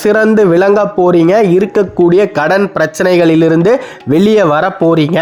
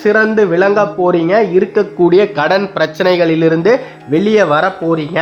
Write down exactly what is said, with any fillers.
சிறந்து விளங்க போறீங்க. இருக்கக்கூடிய கடன் பிரச்சனைகளிலிருந்து வெளியே வர போறீங்க.